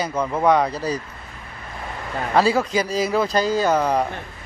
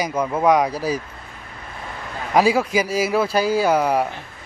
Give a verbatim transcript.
แจ้งก่อนเพราะว่าจะได้อันนี้ก็เขียนเองด้วยว่าใช้